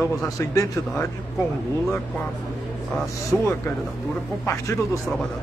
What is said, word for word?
Temos essa identidade com Lula, com a, a sua candidatura, com o Partido dos Trabalhadores.